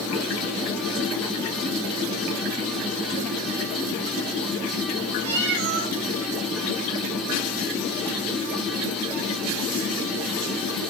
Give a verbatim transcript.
(no speech)